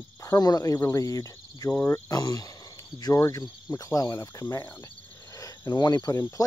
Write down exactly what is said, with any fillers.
permanently relieved George, um, George McClellan of command. And the one he put in place